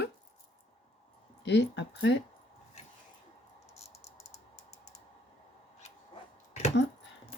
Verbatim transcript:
Et après, hop,